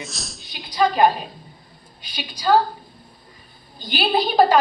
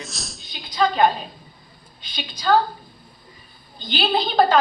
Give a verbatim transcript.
शिक्षा क्या है? शिक्षा ये नहीं बता